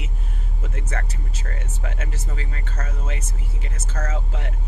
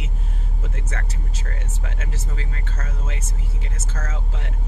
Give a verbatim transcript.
what the exact temperature is, but I'm just moving my car out of the way so he can get his car out. But